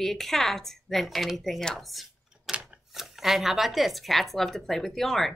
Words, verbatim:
be a cat than anything else. And how about this? Cats love to play with yarn.